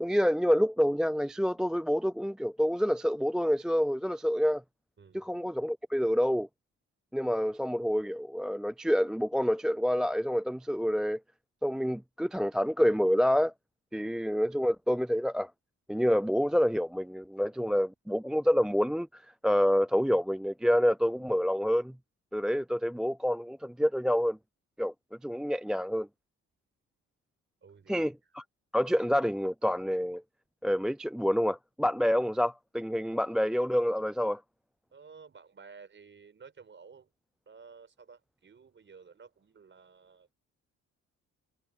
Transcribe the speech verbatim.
Tôi nghĩ là nhưng mà lúc đầu nha, ngày xưa tôi với bố tôi cũng, kiểu, tôi cũng rất là sợ bố tôi ngày xưa, hồi rất là sợ nha, chứ Ừm. không có giống được như bây giờ đâu. Nhưng mà sau một hồi, kiểu, ờ, nói chuyện, bố con nói chuyện qua lại xong rồi tâm sự này, xong mình cứ thẳng thắn cởi mở ra á, thì nói chung là tôi mới thấy là, à, hình như là bố rất là hiểu mình, nói chung là bố cũng rất là muốn, ờ, thấu hiểu mình này kia nên là tôi cũng mở lòng hơn. Từ đấy thì tôi thấy bố con cũng thân thiết với nhau hơn, kiểu, nói chung cũng nhẹ nhàng hơn. Ôi, thì Thì nói chuyện gia đình toàn, ờ, ờ, mấy chuyện buồn không à? Bạn bè ông làm sao? Tình hình bạn bè yêu đương dạo này sao rồi? Ơ, bạn bè thì nói chung là ổn, ờ, sao ta, kiểu, bây giờ tụi nó cũng là